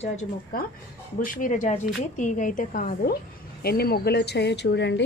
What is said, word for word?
జాజి మొక్క బుష్ వీర జాజి, ఇది తీగ అయితే కాదు. ఎన్ని మొగ్గలు వచ్చాయో చూడండి.